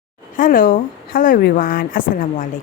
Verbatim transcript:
Hello hello everyone, আসসালামু আলাইকুম।